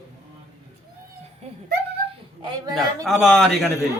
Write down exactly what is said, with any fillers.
আবার এখানে ফেলি